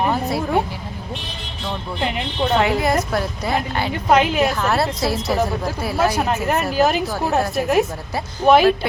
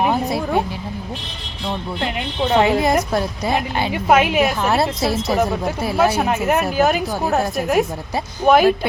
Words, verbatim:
ನೋಡ್ಬೋದು five layers ಬರುತ್ತೆ and five layers ಹಾರ ಚೈನ್ ಸೈಜ್ ಬರುತ್ತೆ ತುಂಬಾ ಚೆನ್ನಾಗಿದೆ ಅಂಡ್ ಇಯರಿಂಗ್ಸ್ ಕೂಡ ಅಷ್ಟೇ ಗೈಸ್ ವೈಟ್